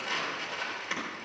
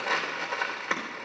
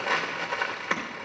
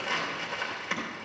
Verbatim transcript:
(no speech)